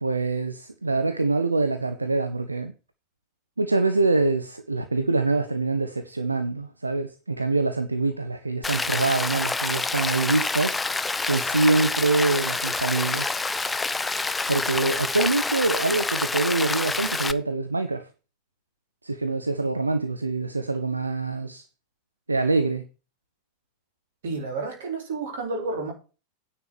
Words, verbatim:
Pues la verdad que no algo de la cartelera, porque muchas veces las películas nuevas terminan decepcionando, ¿sabes? En cambio las antiguitas, las que ya están probadas, ¿no? Las que ya están ahí vistas, pues siempre aceptables. Porque actualmente algo que se puede vivir a gente sería tal vez Minecraft. Si es que no deseas algo romántico, si deseas algo más eh, alegre. Sí, la verdad es que no estoy buscando algo romántico.